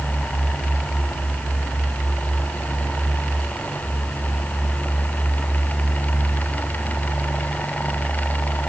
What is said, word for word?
(no speech)